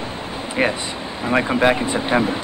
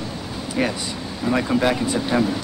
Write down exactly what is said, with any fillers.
Yes, I might come back in September.